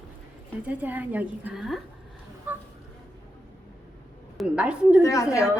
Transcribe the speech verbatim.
짜자잔, 여기가 어? 말씀 좀 해주세요.